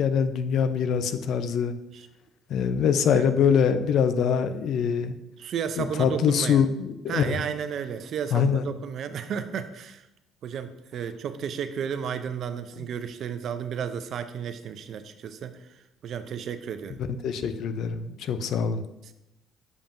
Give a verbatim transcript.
genel dünya mirası tarzı e, vesaire böyle biraz daha Suya e, sabuna tatlı dokunmayan. su Ha, ya aynen öyle. Suya sabuna aynen. dokunmayan. Hocam e, çok teşekkür ederim. Aydınlandım. Sizin görüşlerinizi aldım. Biraz da sakinleştim işin açıkçası. Hocam teşekkür ediyorum. Ben teşekkür ederim. Çok sağ olun.